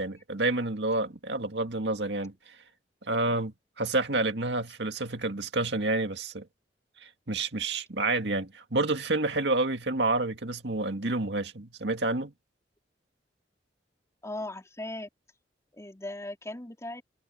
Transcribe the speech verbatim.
يعني دايما اللي هو يلا بغض النظر يعني. آم، حاسس احنا قلبناها philosophical discussion يعني، بس مش مش عادي يعني. برضه في فيلم حلو قوي، فيلم عربي كده اسمه قنديل ام هاشم، سمعتي عنه؟ اه، عارفاه. إيه ده؟ كان بتاع